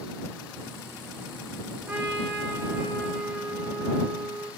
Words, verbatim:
(no speech)